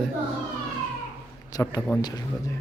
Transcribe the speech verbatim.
চারটা পঞ্চাশ বাজে।